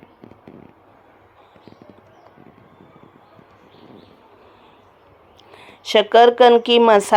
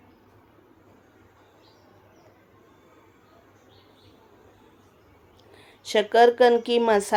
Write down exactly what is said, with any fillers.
शक्कर कणकी मसाला